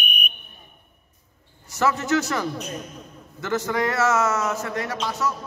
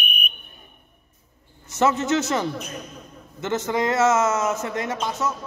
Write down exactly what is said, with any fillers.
Substitution. Terus uh, Sedena pasok.